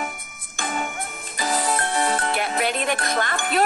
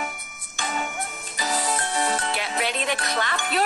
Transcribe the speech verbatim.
Get ready to clap your